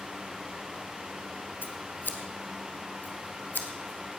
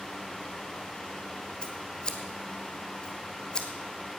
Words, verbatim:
(no speech)